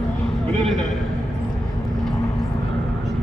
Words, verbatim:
Good evening.